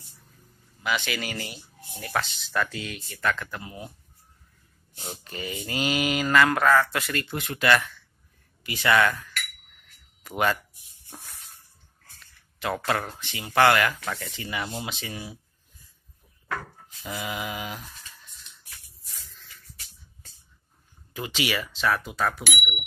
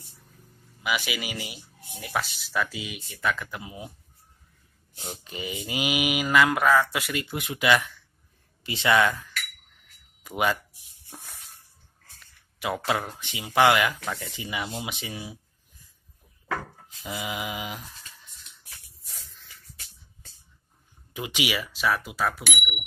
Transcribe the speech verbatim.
mesin ini. Ini pas tadi kita ketemu. Oke, ini enam ratus ribu sudah bisa buat chopper simpel ya, pakai dinamo, mesin eh, cuci ya, satu tabung itu.